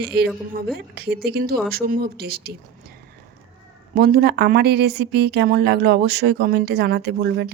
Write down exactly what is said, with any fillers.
এইরকম হবে, খেতে কিন্তু অসম্ভব টেস্টি। বন্ধুরা, আমার এই রেসিপি কেমন লাগলো অবশ্যই কমেন্টে জানাতে ভুলবেন।